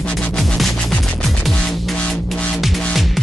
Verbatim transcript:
(no speech)